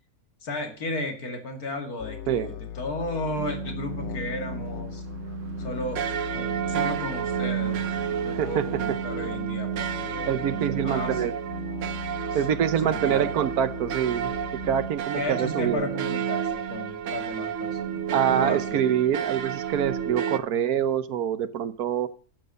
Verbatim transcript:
¿Sabe? ¿Quiere que le cuente algo de Sí, que de todo el grupo que éramos, solo, solo con usted me puedo comunicar hoy en día es porque los difícil demás, mantener, es difícil sí, mantener el contacto, sí, que cada quien como ¿qué que ha hecho hace su usted vida. para comunicarse con las demás personas? A ¿Cómo hace? escribir, hay veces que le escribo correos o de pronto